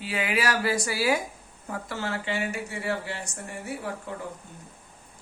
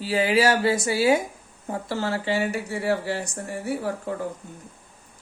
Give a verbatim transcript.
ఈ idea base అయ్యే మొత్తం మన కైనెటిక్ థియరీ ఆఫ్ గ్యాస్ అనేది వర్కౌట్ అవుతుంది.